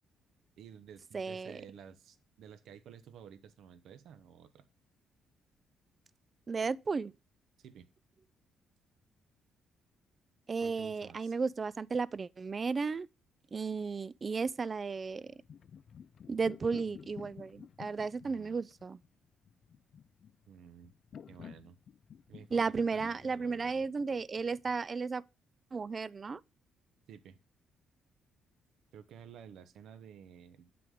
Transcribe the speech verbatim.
Y de, desde Sí. las de las que hay, ¿cuál es tu favorita hasta el momento? ¿Esa o otra? De Deadpool. Sí, pi. ¿Cuál te gusta Eh, a mí me más? gustó bastante la primera y, y esta, la de Deadpool y, y Wolverine. La verdad, esa también me gustó. Mm, qué bueno. Mi La favorita primera, la también. primera es donde él está, él es la mujer, ¿no? Sí, pi. Creo que es la de la escena de